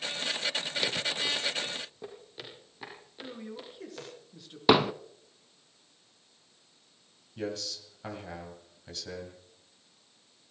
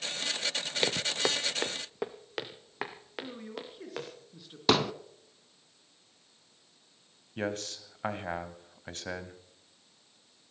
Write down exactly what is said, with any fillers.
Oh, your kiss, Mister Poe. Yes, I have, I said.